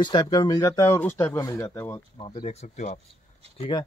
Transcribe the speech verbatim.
इस टाइप का भी मिल जाता है और उस टाइप का मिल जाता है, वो वहाँ पे देख सकते हो आप। ठीक है,